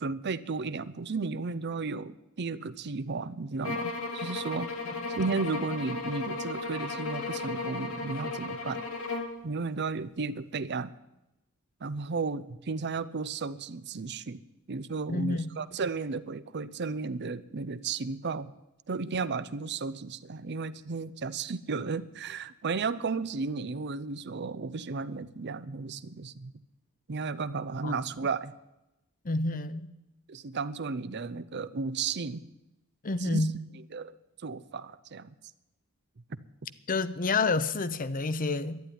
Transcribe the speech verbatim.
准备多一两步，就是你永远都要有第二个计划，你知道吗？就是说，今天如果你你的这个推的计划不成功，你要怎么办？你永远都要有第二个备案，然后平常要多收集资讯，比如说我们说到正面的回馈、正面的那个情报，都一定要把它全部收集起来，因为今天假设有人我一定要攻击你，或者是说我不喜欢你的提案，或者是不是，你要有办法把它拿出来。嗯哼，就是当做你的那个武器，支持你的做法这样子。就是你要有事前的一些